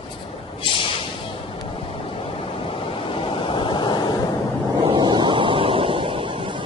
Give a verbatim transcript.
(no speech)